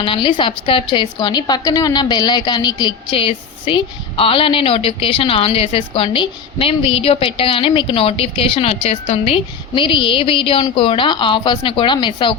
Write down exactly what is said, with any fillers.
ఛానల్ని సబ్స్క్రైబ్ చేసుకొని పక్కనే ఉన్న బెల్ ఐకాన్ని క్లిక్ చేసి ఆల్ అనే నోటిఫికేషన్ ఆన్ చేసేసుకోండి. మేము వీడియో పెట్టగానే మీకు నోటిఫికేషన్ వచ్చేస్తుంది. మీరు ఏ వీడియోని కూడా ఆఫర్స్ని కూడా మిస్ అవ్వ